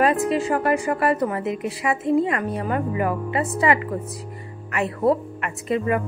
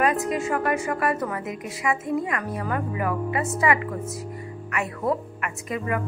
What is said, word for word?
আজকে সকাল সকাল তোমাদেরকে সাথে নিয়ে আমি আমার ব্লগটা স্টার্ট করছি। আই হোপ আজকের ব্লগ